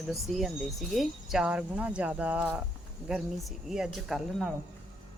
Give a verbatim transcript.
ਦੱਸੀ ਜਾਂਦੇ ਸੀਗੇ ਚਾਰ ਗੁਣਾ ਜ਼ਿਆਦਾ ਗਰਮੀ ਸੀਗੀ ਅੱਜ ਕੱਲ ਨਾਲੋਂ।